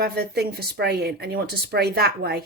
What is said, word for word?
have a thing for spraying and you want to spray that way,